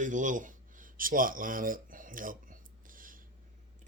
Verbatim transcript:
See the little slot line up. Yep.